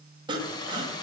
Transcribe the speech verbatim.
(no speech)